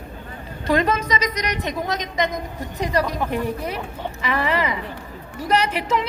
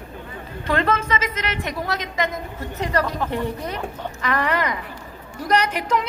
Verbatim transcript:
돌봄 서비스를 제공하겠다는 구체적인 계획이 아 누가 대통령